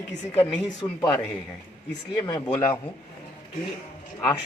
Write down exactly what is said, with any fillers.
किसी का नहीं सुन पा रहे हैं, इसलिए मैं बोला हूँ कि आशा